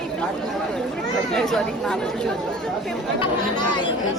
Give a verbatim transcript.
sorry